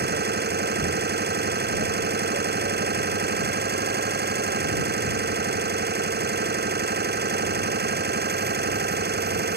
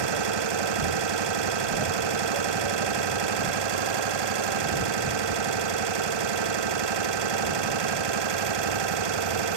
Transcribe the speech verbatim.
(no speech)